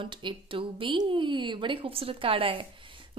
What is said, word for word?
Want it to be। बड़ी खूबसूरत card है।